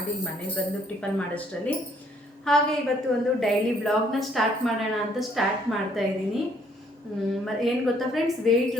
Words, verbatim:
ಮಾಡಿ ಮನೆಗೆ ಬಂದು ಟಿಫನ್ ಮಾಡೋಷ್ಟರಲ್ಲಿ. ಹಾಗೆ ಇವತ್ತು ಒಂದು ಡೈಲಿ ವ್ಲಾಗ್ನ ಸ್ಟಾರ್ಟ್ ಮಾಡೋಣ ಅಂತ ಸ್ಟಾರ್ಟ್ ಮಾಡ್ತಾ ಇದ್ದೀನಿ. ಏನು ಗೊತ್ತಾ ಫ್ರೆಂಡ್ಸ್, ವೆಯ್ಟ್